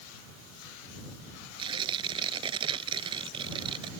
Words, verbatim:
(no speech)